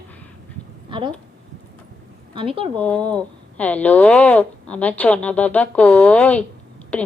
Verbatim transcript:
আরো আমি করব। হ্যালো, আমার সোনা বাবা কই?